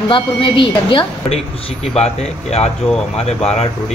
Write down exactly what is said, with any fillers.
अंबापुर में भी यज्ञ। बड़ी खुशी की बात है कि आज जो हमारे बारह टोड़ी